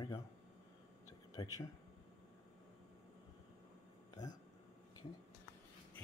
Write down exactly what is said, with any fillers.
There we go. Take a picture. That. Okay.